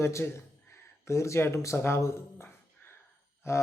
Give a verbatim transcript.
വെച്ച് തീർച്ചയായിട്ടും സഖാവ്